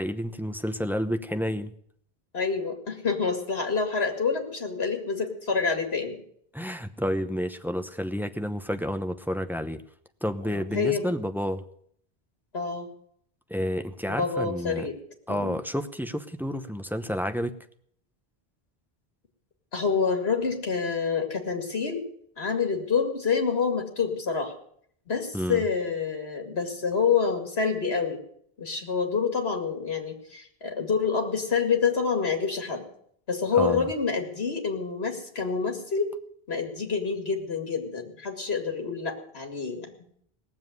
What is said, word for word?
ايه ده، انتي المسلسل قلبك حنين. ايوه. اصل لو حرقته لك مش هتبقى ليك مزاج تتفرج عليه تاني. طيب ماشي خلاص، خليها كده مفاجأة وانا بتفرج عليه. طب بالنسبة هي. لباباه، اه. آه انتي عارفة بابا ان فريد. اه شفتي شفتي دوره في المسلسل، عجبك؟ هو الراجل ك... كتمثيل عامل الدور زي ما هو مكتوب بصراحة. بس امم. بس هو سلبي قوي. مش هو دوره طبعا يعني. دور الأب السلبي ده طبعا ما يعجبش حد. بس هو اه. الراجل مأديه الممثل كممثل. مأديه جميل جدا جدا، محدش يقدر يقول لا عليه يعني.